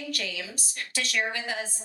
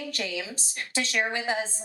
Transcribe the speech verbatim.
James to share with us